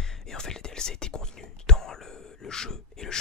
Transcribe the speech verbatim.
Et en fait les D L C étaient contenus dans le, le jeu et le jeu